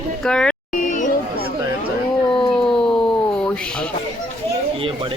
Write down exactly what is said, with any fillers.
कर ओ ये बड़े